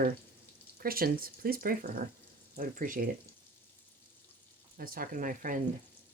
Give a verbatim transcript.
Christians, please pray for her. I would appreciate it. I was talking to my friend